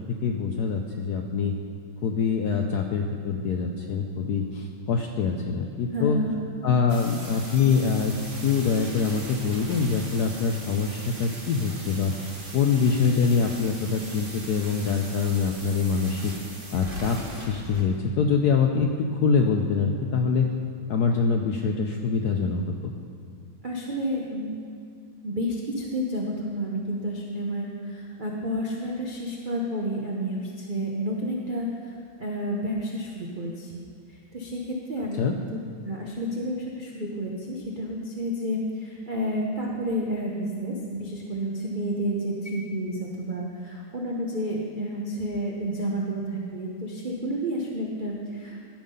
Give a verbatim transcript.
থেকেই বোঝা যাচ্ছে যে আপনি খুবই আ চাপের ভিতর দিয়ে যাচ্ছেন, খুবই কষ্টে আছেন আরকি। তো হ্যাঁ, আ আপনি আ একটু দয়া করে আমাকে বলবেন যে আসলে আপনার সমস্যাটা কি হচ্ছে? বা কোন বিষয়টা নিয়ে আপনি এতটা চিন্তিত এবং যার কারণে আপনার এই মানসিক আ চাপ সৃষ্টি হয়েছে? তো যদি আমাকে একটু খুলে বলতেন আরকি তাহলে আমার জন্য বিষয়টা সুবিধাজনক হতো। আসলে উম বেশ কিছুদিন যাবৎ হলো আমি কিন্তু আসলে আমার আ পড়াশোনাটা শেষ করার পরে আমি হচ্ছে নতুন একটা আ ব্যবসা শুরু করেছি। তো সেক্ষেত্রে আমি আচ্ছা, কিন্তু আ আসলে যে ব্যবসাটা শুরু করেছি সেটা হচ্ছে যে অ্যা কাপড়ের অ্যা বিজনেস। বিশেষ করে হচ্ছে মেয়েদের যে থ্রি পিস অথবা অন্যান্য যে অ্যা হচ্ছে জামাগুলো থাকে তো সেগুলোরই আসলে একটা